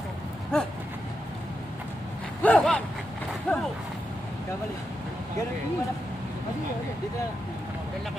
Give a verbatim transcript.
One, two. Ganun. Dito.